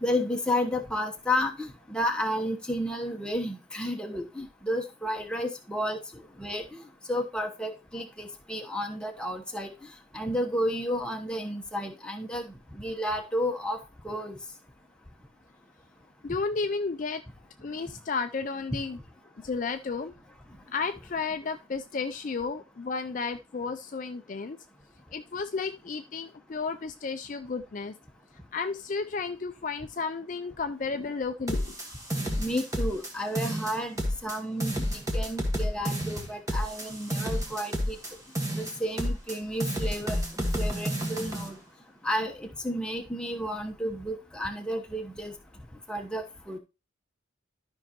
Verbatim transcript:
Well, beside the pasta, the alicinal were incredible. Those fried rice balls were so perfectly crispy on that outside, and the goyu on the inside, and the gelato, of course. Don't even get me started on the gelato. I tried a pistachio one that was so intense. It was like eating pure pistachio goodness. I'm still trying to find something comparable locally. Me too. I've had some chicken gelato, but I have never quite hit the same creamy flavor, flavorful note. I, it's make me want to book another trip just for the food.